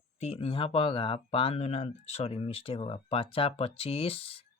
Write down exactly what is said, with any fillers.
तीन यहाँ पर होगा पाँच दूना सॉरी मिस्टेक होगा पचास पच्चीस